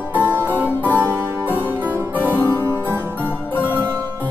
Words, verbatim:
(no speech)